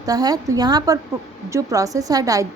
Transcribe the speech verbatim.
है। तो यहाँ पर जो प्रोसेस है